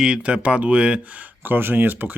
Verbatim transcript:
I te padły, korzeń jest pokryty